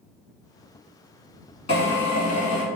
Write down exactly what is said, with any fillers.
(no speech)